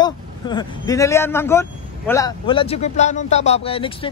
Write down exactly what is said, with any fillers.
Dinalian man good. Wala wala jud koy planong tabab kay next week